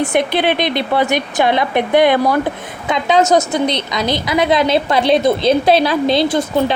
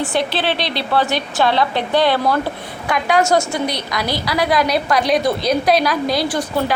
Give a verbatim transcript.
security deposit చాలా పెద్ద amount కట్టాల్సి వస్తుంది అని అనగానే, పర్లేదు ఎంతైనా నేను చూసుకుంటా